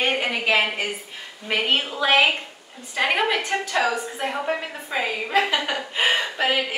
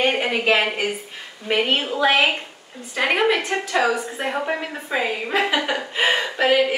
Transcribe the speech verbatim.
And again is mini length. I'm standing on my tiptoes because I hope I'm in the frame. But it